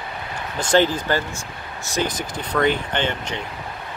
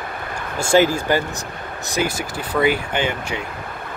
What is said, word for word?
Mercedes-Benz C sixty-three A M G.